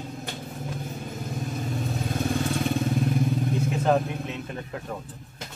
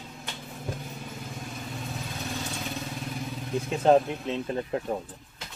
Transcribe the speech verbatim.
इसके साथ भी प्लेन कलर का ट्राउजर।